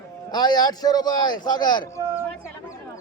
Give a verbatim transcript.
आहे आठशे रुपये सागर.